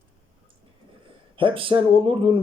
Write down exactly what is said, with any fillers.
Hep sen olurdun